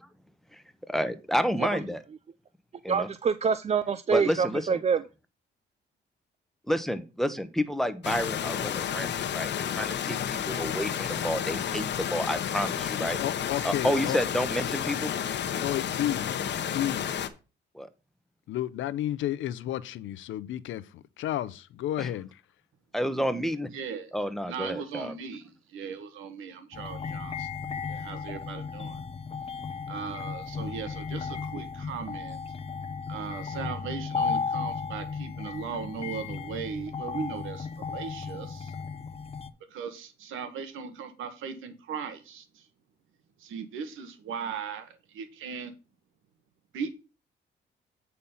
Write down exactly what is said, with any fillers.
All right, I don't mind that. Y'all just quit cussing on stage. But listen, listen, like that. listen, listen. People like Byron are running rampant, right? They're trying to take people away from the ball. They hate the ball. I promise you, right? Oh, okay. uh, oh you oh. said don't mention people? Oh, dude, dude. What? Look, that ninja is watching you, so be careful. Charles, go ahead. It was on me. Yeah. Oh no, nah, go ahead. It was Charles. on me. Yeah, it was on me. I'm Charles Johnson. Yeah, how's everybody doing? Uh, so yeah, so just a quick comment. Uh, salvation only comes by keeping the law no other way. Well, we know that's fallacious because salvation only comes by faith in Christ. See, this is why you can't beat